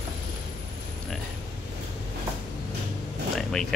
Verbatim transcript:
này, mình